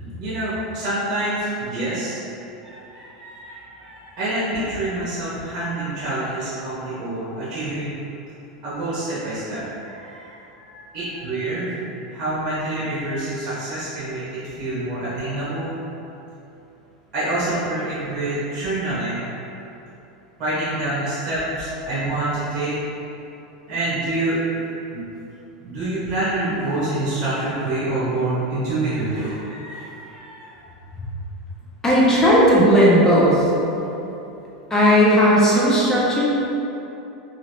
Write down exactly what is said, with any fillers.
You know, sometimes, yes, I like picturing myself handling challenges calmly or achieving a goal step by step. It's weird how mentally rehearsing success can make it feel more attainable. I also pair it with journaling, writing down the steps I want to take. And do you do you plan your goals in a structured way or more intuitively? I try to blend both. I have some structure,